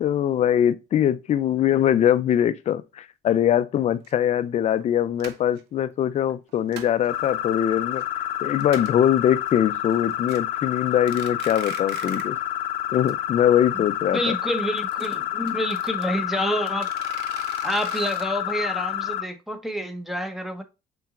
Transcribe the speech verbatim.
तो भाई इतनी अच्छी मूवी है, मैं जब भी देखता हूँ। अरे यार तुम अच्छा याद दिला दिया, मैं पास मैं सोच रहा हूँ सोने जा रहा था थोड़ी देर में, एक बार ढोल देख के सो, इतनी अच्छी नींद आएगी मैं क्या बताऊँ तुमको। तो मैं वही सोच रहा था। बिल्कुल बिल्कुल बिल्कुल भाई, जाओ आप आप लगाओ भाई, आराम से देखो, ठीक है, एंजॉय करो भाई।